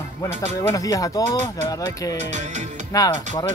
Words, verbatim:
Buenas tardes, buenos días a todos. La verdad que nada, correr